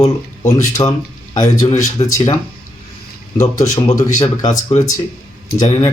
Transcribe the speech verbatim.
অনুষ্ঠান আয়োজনের সাথে ছিলাম, দপ্তর সম্পাদক হিসাবে কাজ করেছি। জানি না